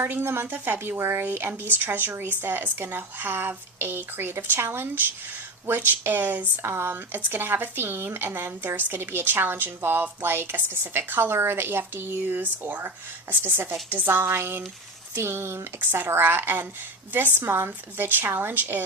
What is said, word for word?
Starting the month of February, M B's Treasurista is going to have a creative challenge, which is, um, it's going to have a theme, and then there's going to be a challenge involved, like a specific color that you have to use, or a specific design, theme, et cetera. And this month, the challenge is